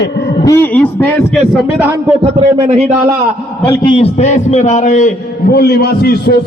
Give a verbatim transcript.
भी इस देश के संविधान को खतरे में नहीं डाला, बल्कि इस देश में रह रहे मूल निवासी